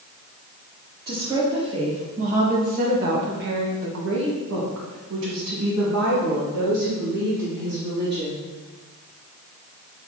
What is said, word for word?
To spread the faith, Mohammed set about preparing a great book which was to be the Bible of those who believed in his religion.